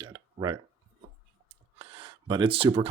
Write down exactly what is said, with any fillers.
dead, right? But it's super